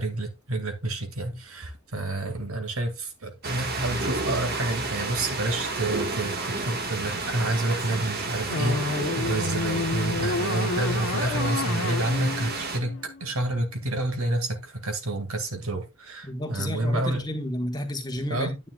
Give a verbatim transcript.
رجلك رجلك مشيت يعني. فانا شايف انك تحاول تشوف اقرب حاجه ليك يعني. بص بلاش ت- ت- تحط انك انا عايز اروح نادي مش عارف ايه غير الزمالك نادي الاهلي، فاهم؟ وفي الاخر اصلا بعيد عنك هتشترك شهر بالكتير قوي تلاقي نفسك فكست ومكسل تروح. بالظبط، زي فمهم حوارات قوي. الجيم لما تحجز في الجيم بعيد